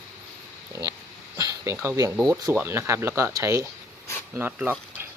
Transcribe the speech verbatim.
อย่างเงี้ยเป็นข้อเหวี่ยงบูทสวมนะครับแล้วก็ใช้น็อตล็อก